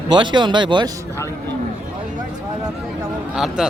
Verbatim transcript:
বয়স কেমন ভাই? বয়স আট দাঁত।